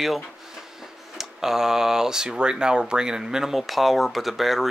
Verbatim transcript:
Uh, let's see, right now we're bringing in minimal power, but the battery